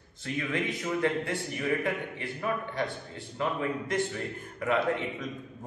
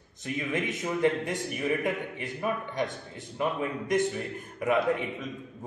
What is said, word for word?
So you're very sure that this ureter is not has is not going this way, rather it will